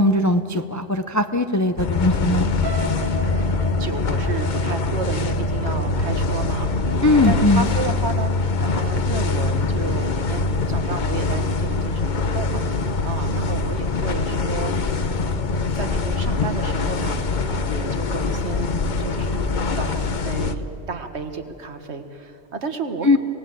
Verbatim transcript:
这种酒啊或者咖啡之类的东西呢？酒我是不太喝的，因为毕竟要开车嘛。嗯但是咖啡的嗯。话呢，呃，因为我就每天早上我也在健健身房嘛，啊，然后我也会说，在那边上班的时候呢，也就会先就是倒一杯大杯这个咖啡，啊，但是我可嗯。